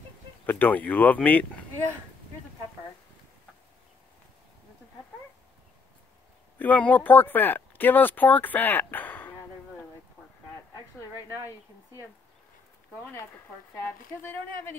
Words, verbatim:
But don't you love meat? Yeah. Here's a pepper. Want some pepper? We want more pork fat. Give us pork fat. Yeah, they really like pork fat. Actually, right now you can see them going after pork fat because they don't have any